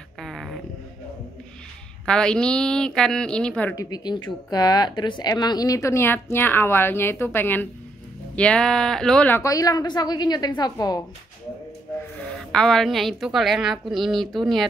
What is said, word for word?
kan. Kalau ini kan ini baru dibikin juga. Terus emang ini tuh niatnya awalnya itu pengen ya loh lah kok hilang terus aku ini nyuting sopo. Awalnya itu kalau yang akun ini tuh niat